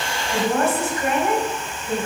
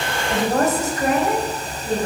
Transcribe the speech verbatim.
The voice is present.